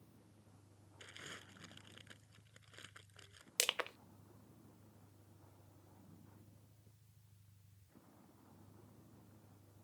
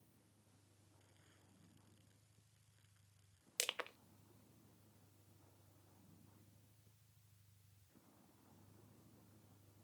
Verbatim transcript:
(no speech)